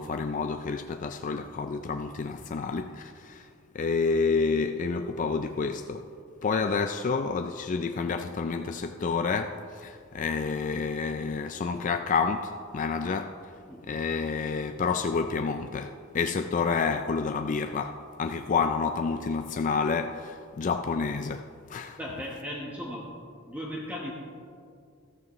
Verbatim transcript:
fare in modo che rispettassero gli accordi tra multinazionali e, e mi occupavo di questo. Poi adesso ho deciso di cambiare totalmente settore, e sono anche account manager, e, però seguo il Piemonte e il settore è quello della birra, anche qua una nota multinazionale giapponese. Beh, beh, insomma, due mercati